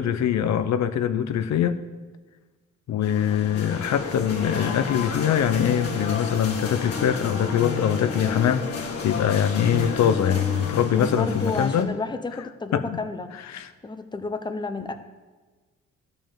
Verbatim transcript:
ريفية، اه اغلبها كده بيوت ريفية، وحتى الاكل اللي فيها يعني ايه بيبقى مثلا انت تاكل فراخ او تاكل بط او تاكل حمام، بيبقى يعني ايه طازة، يعني متربي مثلا في برضو المكان عشان ده. الواحد ياخد التجربة كاملة، ياخد التجربة كاملة من أكل